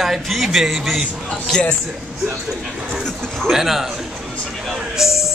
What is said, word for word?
V I P baby. Guess it. And uh